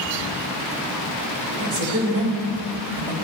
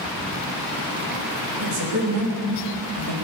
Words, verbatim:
C'est